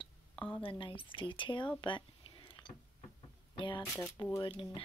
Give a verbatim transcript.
all the nice detail, but yeah, the wood and